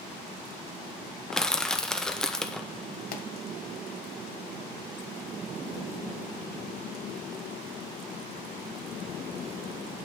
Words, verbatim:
(no speech)